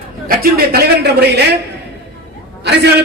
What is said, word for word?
கட்சியினுடைய தலைவர் என்ற முறையிலே அரசியல்